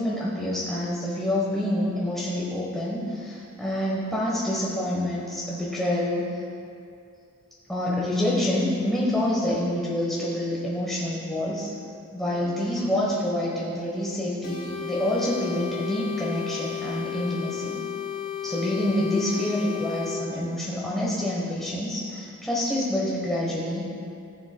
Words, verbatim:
Disappointment appears as the way of being emotionally open, and past disappointments, betrayal, or rejection may cause the individuals to build emotional walls. While these walls provide temporary safety, they also prevent deep connection and intimacy. So, dealing with this fear requires some emotional honesty and patience. Trust is built gradually